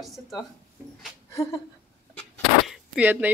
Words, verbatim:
to. Biednej